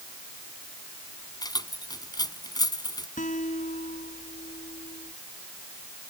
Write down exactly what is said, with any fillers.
(no speech)